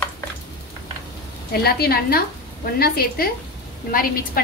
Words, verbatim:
எல்லாத்தையும் நல்லா ஒண்ணா சேர்த்து இந்த மாதிரி மிக்ஸ்